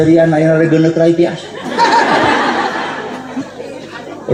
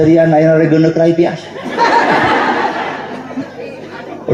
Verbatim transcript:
Riyan na yung regono try pias.